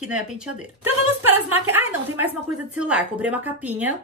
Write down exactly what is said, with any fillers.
que não é a penteadeira. Então vamos para as maquiagens. Ah, não, tem mais uma coisa de celular. Comprei uma capinha